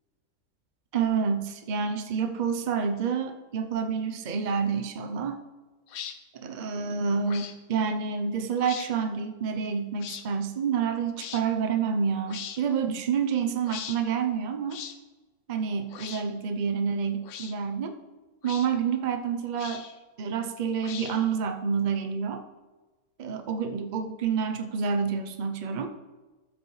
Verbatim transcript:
Evet, yani işte yapılsaydı, yapılabilirse ileride inşallah. Ee, yani deseler ki şu an gelip nereye gitmek istersin? Herhalde hiç karar veremem ya. Bir de böyle düşününce insanın aklına gelmiyor ama hani özellikle bir yere nereye git- giderdim. Normal günlük hayatta mesela e, rastgele bir anımız aklımıza geliyor. Ee, o, gün- o günden çok güzeldi diyorsun atıyorum.